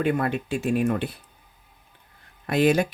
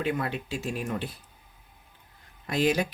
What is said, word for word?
ಪುಡಿ ಮಾಡಿಟ್ಟಿದ್ದೀನಿ ನೋಡಿ. ಆ ಏಲಕ್ಕಿ